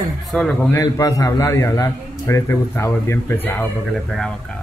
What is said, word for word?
Solo con él pasa a hablar y hablar, pero este Gustavo es bien pesado porque le pegaba cada